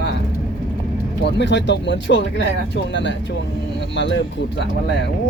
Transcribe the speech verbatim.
ฝนไม่ค่อยตกเหมือนช่วงแรกๆนะช่วงนั้นนะช่วงมาเริ่มขุดสระวันแรกโอ้